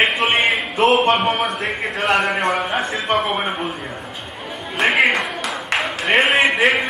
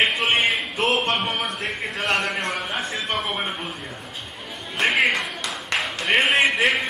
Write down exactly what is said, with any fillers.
actually दो performance देख के चला जाने वाला था, शिल्पा को मैंने बोल दिया, लेकिन रैली देखने